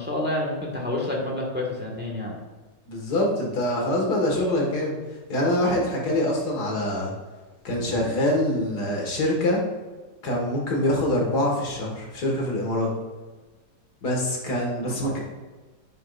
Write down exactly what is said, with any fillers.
ما شاء الله، يعني ممكن تحوش لك مبلغ كويس في سنتين يعني. بالظبط، انت خلاص بقى ده شغلك كام. يعني انا واحد حكى لي اصلا على، كان شغال آه، شركة، كان ممكن بياخد أربعة في الشهر في شركة في الإمارات. بس كان بس ما كان